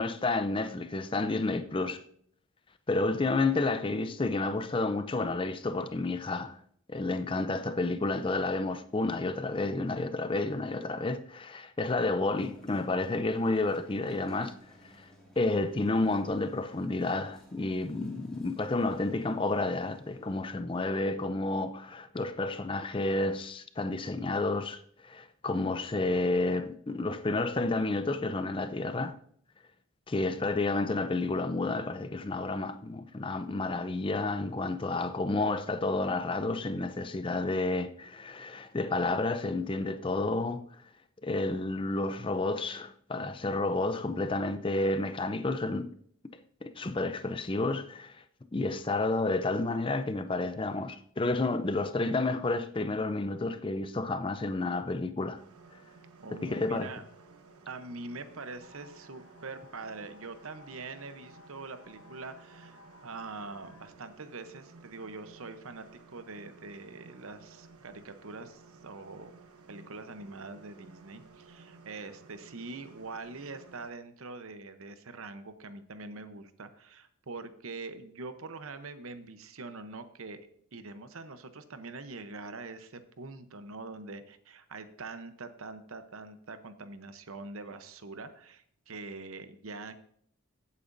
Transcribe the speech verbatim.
no está en Netflix, está en Disney Plus. Pero últimamente la que he visto y que me ha gustado mucho, bueno, la he visto porque a mi hija eh, le encanta esta película, entonces la vemos una y otra vez, y una y otra vez, y una y otra vez. Es la de Wall-E, que me parece que es muy divertida y además eh, tiene un montón de profundidad y me parece una auténtica obra de arte, cómo se mueve, cómo los personajes están diseñados, cómo se... los primeros treinta minutos que son en la Tierra, que es prácticamente una película muda, me parece que es una obra, ma- una maravilla en cuanto a cómo está todo narrado sin necesidad de, de palabras, se entiende todo. El- los robots, para ser robots completamente mecánicos, son súper expresivos y está rodado de tal manera que me parece, vamos, creo que son de los treinta mejores primeros minutos que he visto jamás en una película. ¿A ti Ok, qué te parece? mira, a mí me parece súper padre. Yo también he visto la película ah, bastantes veces. Te digo, yo soy fanático de, de las caricaturas o películas animadas de Disney. Este sí, Wally está dentro de, de ese rango que a mí también me gusta, porque yo por lo general me, me envisiono, ¿no? Que iremos a nosotros también a llegar a ese punto, ¿no? Donde hay tanta, tanta, tanta contaminación de basura que ya